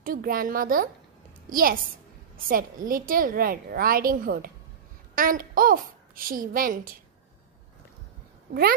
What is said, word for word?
to grandmother? Yes, said Little Red Riding Hood, and off she went.